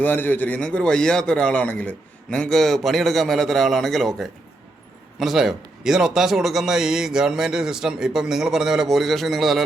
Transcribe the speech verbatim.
തീരുമാനിച്ച് വെച്ചിരിക്കുന്നത്. നിങ്ങൾക്കൊരു വയ്യാത്ത ഒരാളാണെങ്കിൽ, നിങ്ങൾക്ക് പണിയെടുക്കാൻ മേലാത്ത ഒരാളാണെങ്കിൽ ഓക്കെ, മനസ്സിലായോ? ഇതിന് ഒത്താശ കൊടുക്കുന്ന ഈ ഗവൺമെൻറ് സിസ്റ്റം, ഇപ്പം നിങ്ങൾ പറഞ്ഞ പോലെ പോലീസ് സ്റ്റേഷനിൽ നിങ്ങൾ തല